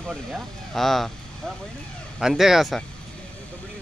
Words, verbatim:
అంతే కదా సార్.